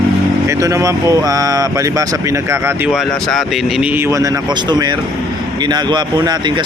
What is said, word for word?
Ito naman po, uh, palibasa pinagkakatiwala sa atin, iniiwan na ng customer. Ginagawa po natin kasi